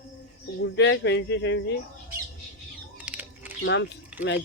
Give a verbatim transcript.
Good day, twenty twenty. Mom's magic.